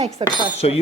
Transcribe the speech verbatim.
Makes the question. So you